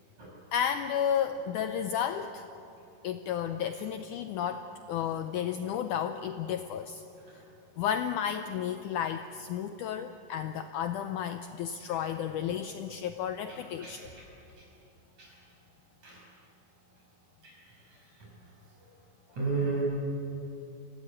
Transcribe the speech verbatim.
And uh, the result, it uh, definitely not, uh, there is no doubt it differs. One might make life smoother, and the other might destroy the relationship or reputation.